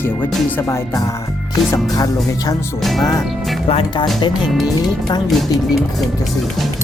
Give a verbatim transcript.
เขียวขจีสบายตาที่สำคัญโลเคชั่นสวยมากลานกลางเต็นท์แห่งนี้ตั้งอยู่ติดริมเขื่อนเกษตร